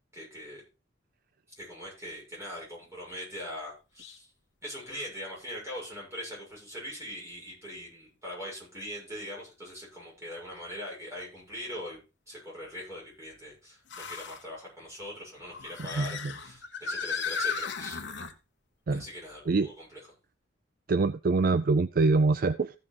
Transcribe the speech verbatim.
que, que, que como es que, que nada, que compromete a... Es un cliente, digamos, al fin y al cabo es una empresa que ofrece un servicio y, y, y- y Paraguay es un cliente, digamos, entonces es como que de alguna manera hay que, hay que cumplir o se corre el riesgo de que el cliente no quiera más trabajar con nosotros o no nos quiera pagar, etcétera, etcétera, etcétera. Claro. Así que nada, un Oye, poco complejo. tengo, tengo una pregunta, digamos, o sea,